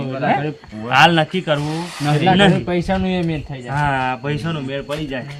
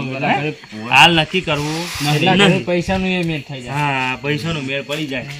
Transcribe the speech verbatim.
હાલ નક્કી કરવું પૈસા નું એ મેળ થઈ જાય. હા પૈસા નું મેળ પડી જાય.